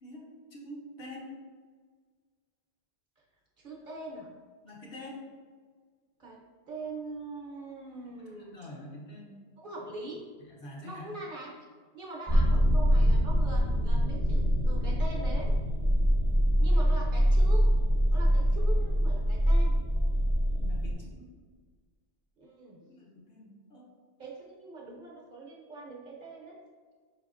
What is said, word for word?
Chữ tên Chữ tên à? là cái tên. Cái tên Cái tên ra đời là cái tên. cũng hợp lý, Mẹ già chắc nó cũng na ăn. ná, nhưng mà đáp án của cái câu này là nó gần gần với chữ từ cái tên đấy đấy, nhưng mà nó là cái chữ, nó là cái chữ chứ không phải là cái tên. Là cái chữ. Ừ. Là cái tên. Ơ, Cái chữ nhưng mà đúng là nó có liên quan đến cái tên đấy.